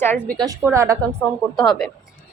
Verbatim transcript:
Charge বিকাশ করে order confirm করতে হবে।